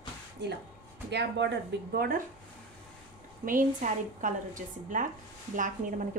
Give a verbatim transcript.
ఇలా gap border, big border. Main sari colour వచ్చేసి black, black మీద మనకి